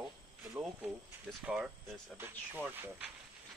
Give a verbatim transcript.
The logo, this car, is a bit shorter